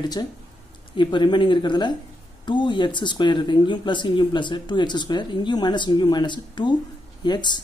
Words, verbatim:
இப்போ ரிமைனிங் இருக்கிறதுல two X square இருக்குது. இங்கேயும் ப்ளஸ் இங்கேயும் ப்ளஸ் டூ எக்ஸ் ஸ்கொயர், இங்கேயும் மைனஸ் இங்கேயும் மைனஸ் டூ எக்ஸ்